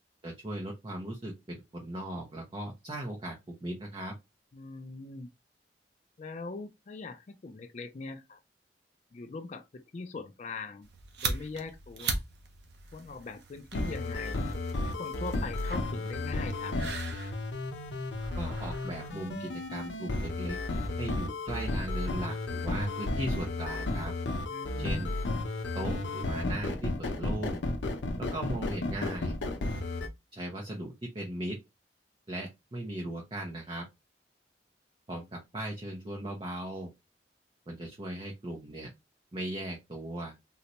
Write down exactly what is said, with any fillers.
จะช่วยลดความรู้สึกเป็นคนนอกแล้วก็สร้างโอกาสผูกมิตรนะครับ อืมแล้วถ้าอยากให้กลุ่มเล็กๆเนี่ยครับอยู่ร่วมกับพื้นที่ส่วนกลางโดยไม่แยกตัวควรออกแบบพื้นที่ยังไงให้คนทั่วไปเข้าถึงได้ง่ายครับก็ออกแบบมุมกิจกรรมกลุ่มเล็กๆให้อยู่ใกล้ทางเดินหลักหรือว่าพื้นที่ส่วนกลางครับอืเช่นมโต๊ะหรือว่านั่งที่เปิดโล่งแล้วก็มองเห็นง่ายใช้วัสดุที่เป็นมิตรและไม่มีรั้วกั้นนะครับพร้อมกับป้ายเชิญชวนเบาๆมันจะช่วยให้กลุ่มเนี่ยไม่แยกตัว